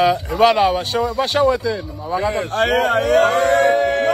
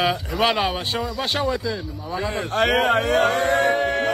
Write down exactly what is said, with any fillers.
E bala, va show, va show ten, ma va. Aye, aye, aye.